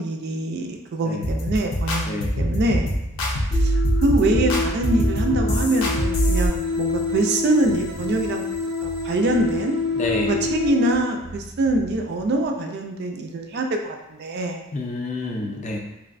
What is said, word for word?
일이 그거기 때문에 번역이기 때문에 그 외에 다른 일을 한다고 하면 그냥 뭔가 글 쓰는 일, 번역이랑 관련된 네. 뭔가 책이나 글 쓰는 일, 언어와 관련된 일을 해야 될 것 같은데 음, 네.